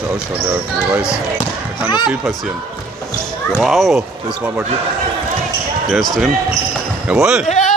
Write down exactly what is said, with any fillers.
ausschaut, ja, wer weiß. Da kann noch viel passieren. Wow, das war aber Glück. Der ist drin. Jawohl!